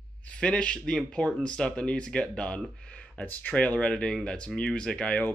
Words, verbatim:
finish the important stuff that needs to get done. That's trailer editing, that's music I O